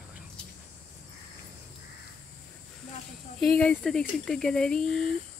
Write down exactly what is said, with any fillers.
hey guys, तो देख सकते हैं गैलरी